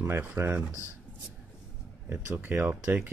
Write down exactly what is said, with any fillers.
My friends, it's okay, I'll take it.